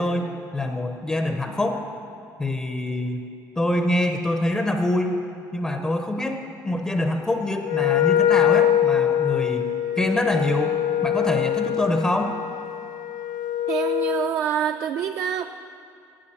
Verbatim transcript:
tôi là một gia đình hạnh phúc. Thì tôi nghe thì tôi thấy rất là vui, nhưng mà tôi không biết một gia đình hạnh phúc như là như thế nào ấy mà người khen rất là nhiều. Bạn có thể giải thích giúp tôi được không? Theo như uh, tôi biết á,